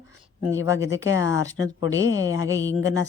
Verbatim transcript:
ಇವಾಗ ಇದಕ್ಕೆ ಅರಿಶಿನದ ಪುಡಿ ಹಾಗೆ ಇಂಗನ್ನು